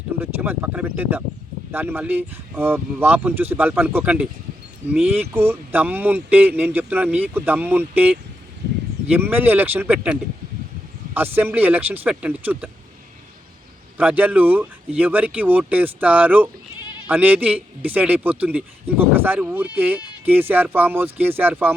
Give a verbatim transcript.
ఉండొచ్చేమో అది పక్కన పెట్టేద్దాం. దాన్ని మళ్ళీ వాపుని చూసి బల్బ్ అనుకోకండి. మీకు దమ్ముంటే, నేను చెప్తున్నాను, మీకు దమ్ముంటే ఎమ్మెల్యే ఎలక్షన్ పెట్టండి, అసెంబ్లీ ఎలక్షన్స్ పెట్టండి, చూద్దాం ప్రజలు ఎవరికి ఓటేస్తారో అనేది డిసైడ్ అయిపోతుంది. ఇంకొకసారి ఊరికే KCR farm house KCR form